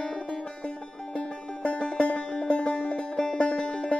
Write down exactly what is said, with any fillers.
(no speech)